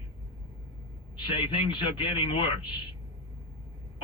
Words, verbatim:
Say things are getting worse.